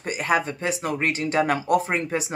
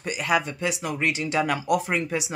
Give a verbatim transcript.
have a personal reading done. I'm offering personal